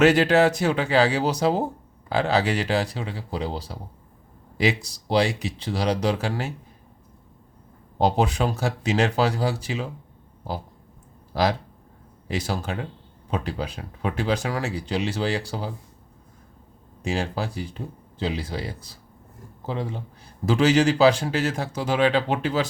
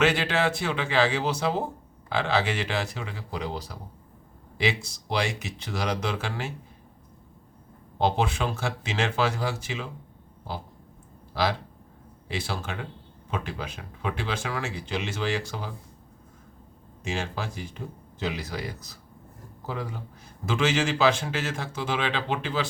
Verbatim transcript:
পরে যেটা আছে ওটাকে আগে বসাবো, আর আগে যেটা আছে ওটাকে পরে বসাবো। এক্স ওয়াই কিচ্ছু ধরার দরকার নেই। অপর সংখ্যা তিনের পাঁচ ভাগ ছিল, আর এই সংখ্যাটার ফোর্টি পার্সেন্ট ফোর্টি পার্সেন্ট মানে কি চল্লিশ বাই একশো ভাগ। তিনের পাঁচ ইজ টু চল্লিশ বাই একশো করে দিলাম। দুটোই যদি পার্সেন্টেজে থাকতো, ধরো এটা ফোর্টি পার্সেন্ট